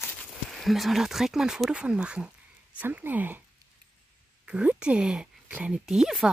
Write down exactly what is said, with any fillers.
Da müssen wir doch direkt mal ein Foto von machen. Thumbnail. Gute, kleine Diva.